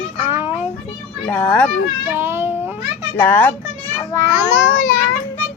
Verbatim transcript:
love, love,